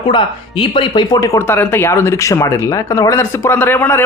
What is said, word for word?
ಕೂಡ ಈ ಪರಿ ಪೈಪೋಟಿ ಕೊಡ್ತಾರೆ ಅಂತ ಯಾರು ನಿರೀಕ್ಷೆ ಮಾಡಿರಲಿಲ್ಲ. ಯಾಕಂದ್ರೆ ಹೊಳೆನರಸೀಪುರ ಅಂದ್ರೆ ರೇವಣ್ಣ